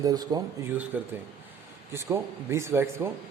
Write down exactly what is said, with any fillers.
उसको हम यूज़ करते हैं, किसको, बीस वैक्स को